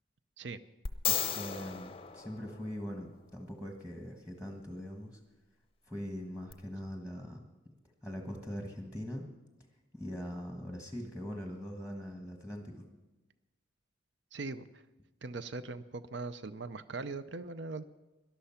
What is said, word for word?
Sí, Eh, siempre fui, bueno, tampoco es que viajé tanto, digamos. Fui más que nada a la, a la costa de Argentina y a Brasil, que bueno, los dos dan al Atlántico. sí, tiende a ser un poco más el mar más cálido, creo, en el